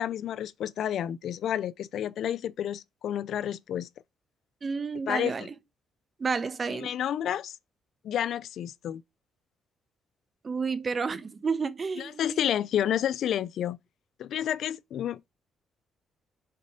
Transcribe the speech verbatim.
la misma respuesta de antes, ¿vale? Que esta ya te la hice, pero es con otra respuesta. Mm, vale, vale. Vale, está bien. Me nombras, ya no existo. Uy, pero... No es el silencio, no es el silencio. Tú piensas que es...